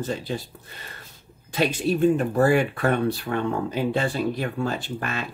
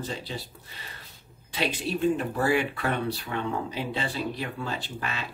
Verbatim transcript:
It just takes even the breadcrumbs from them and doesn't give much back.